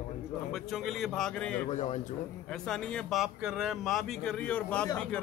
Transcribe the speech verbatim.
हम बच्चों के लिए भाग रहे हैं। ऐसा नहीं है बाप कर रहा है, माँ भी कर रही है और बाप भी कर